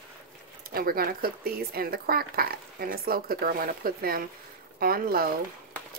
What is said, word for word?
And we're going to cook these in the crock pot. In the slow cooker, I'm going to put them on low